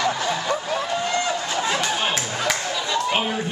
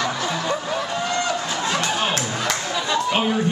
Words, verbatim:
Oh, oh you're